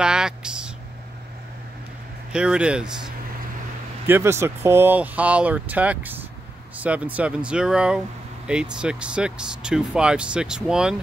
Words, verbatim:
Facts. Here it is. Give us a call, holler, text seven seven zero, eight six six, two five six one.